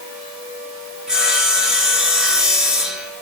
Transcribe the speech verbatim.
(no speech)